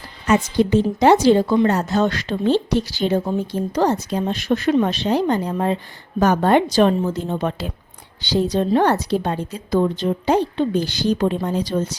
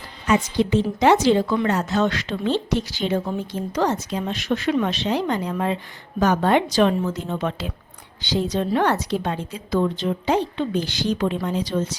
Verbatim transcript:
আজকের দিনটা যেরকম রাধা অষ্টমী ঠিক সেরকমই কিন্তু আজকে আমার শ্বশুর মশাই মানে আমার বাবার জন্মদিনও বটে। সেই জন্য আজকে বাড়িতে তোড়জোড়টা একটু বেশি পরিমাণে চলছে।